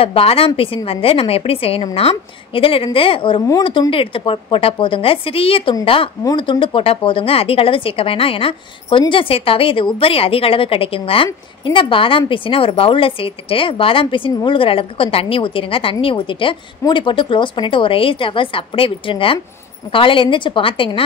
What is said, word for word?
பாதாம் பிசின் வந்து நம்ம எப்படி செய்யணும்னா இதிலிருந்து ஒரு மூணு துண்டு எடுத்து போ போட்டால் போதுங்க. சிறிய துண்டாக மூணு துண்டு போட்டால் போதுங்க. அதிக அளவு சேர்க்க வேணாம். ஏன்னா கொஞ்சம் சேர்த்தாவே இது உபரி அதிக அளவு கிடைக்குங்க. இந்த பாதாம் பிசினை ஒரு பவுலில் சேர்த்துட்டு பாதாம் பிசின் மூழ்கிற அளவுக்கு கொஞ்சம் தண்ணி ஊற்றிடுங்க. தண்ணி ஊற்றிட்டு மூடி போட்டு க்ளோஸ் பண்ணிவிட்டு ஒரு எயிட் ஹவர்ஸ் அப்படியே விட்டுருங்க. காலையில் எழுந்திரிச்சு பார்த்தீங்கன்னா